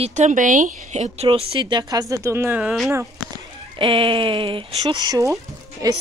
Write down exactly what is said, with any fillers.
E também eu trouxe da casa da dona Ana é, chuchu. Esse